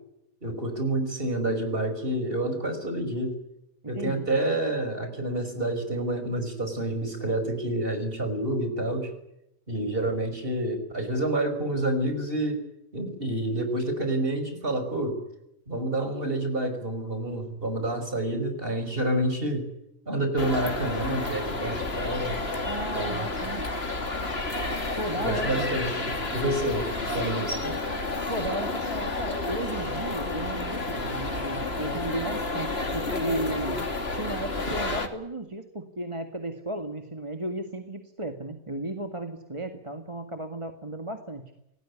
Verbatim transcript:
Eu curto muito, sim, andar de bike. Eu ando quase todo dia. Eu tenho É. até, aqui na minha cidade, tem uma, umas estações de bicicleta que a gente aluga e tal. E geralmente, às vezes eu malho com os amigos e, e, e depois da academia a gente fala, pô, vamos dar um rolê de bike, vamos, vamos, vamos dar uma saída. Aí a gente geralmente anda pelo Maracanã, que é aqui perto de casa. Ah, bacana. Pô, da Gosto hora. bastante. E você, você anda de bicicleta? Pô, da hora pra caramba. Cara, hoje em dia eu não ando tanto, mas eu já andei bastante. Porque tinha uma época que eu andava todos os dias, porque na época da escola, do meu ensino médio, eu ia sempre de bicicleta, né? Eu ia e voltava de bicicleta e tal, então eu acabava anda- andando bastante.